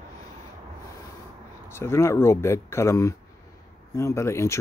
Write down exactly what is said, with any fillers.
So they're not real big. Cut them, you know, about an inch or